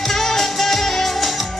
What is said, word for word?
(no speech)